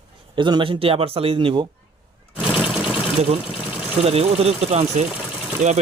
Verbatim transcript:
এই জন্য মেশিনটি আবার চালিয়ে নিব। দেখুন সুতাটি অতিরিক্ত টানছে, এভাবে